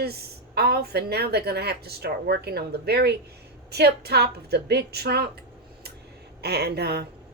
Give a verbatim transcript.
is off, and now they're going to have to start working on the very tip top of the big trunk. And uh,